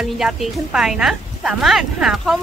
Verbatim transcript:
ปริญญาตรีขึ้นไปนะสามารถหาข้อมูล